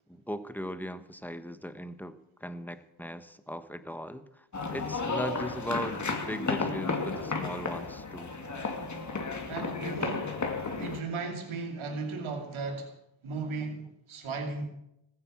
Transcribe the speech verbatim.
book really emphasizes the interconnectedness of it all. It's not just about big decisions, but the small ones too. And you know, it reminds me a little of that movie Sliding.